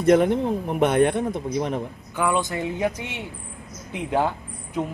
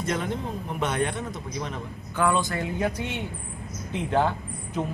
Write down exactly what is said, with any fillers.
Jalannya membahayakan atau bagaimana, Pak? Kalau saya lihat sih tidak.